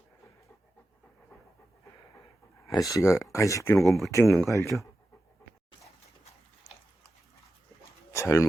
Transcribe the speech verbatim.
아저씨가 간식 주는 거 못 찍는 거 알죠? 잘